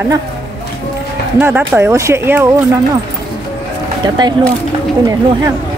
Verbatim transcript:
nó nó đã tới ô xe yêu nó nó cho tay luôn cái này luôn ha.